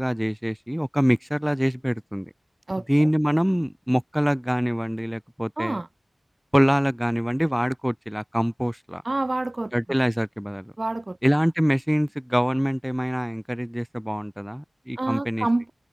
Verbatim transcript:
జేసేసి ఒక మిక్స్చర్‌లా జేసి పెడుతుంది. ఓకే. దీన్ని మనం మొక్కలకు గానివ్వండి, లేకపోతే ఆ! పొలాలకు గానివ్వండి వాడుకోవచ్చు ఇలా కంపోస్ట్‌లా. ఆ! వాడుకోవచ్చు. ఆ! ఫెర్టిలైజర్‌కి బదులు. వాడుకోవచ్చు. ఇలాంటి మెషిన్స్ గవర్నమెంట్ ఏమైనా ఎంకరేజ్ జేస్తే బావుంటదా? ఈ ఆ! కంప్ కంపెనీస్‌ని?